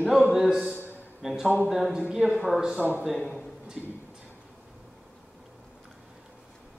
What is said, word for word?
know this, and told them to give her something to eat.